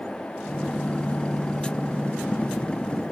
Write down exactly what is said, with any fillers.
(no speech)